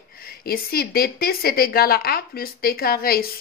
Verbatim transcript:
Ici, dt c'est égal à a plus d carré